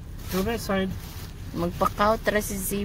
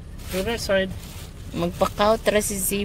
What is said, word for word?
So guys, sorry. Magpakaw tara si Z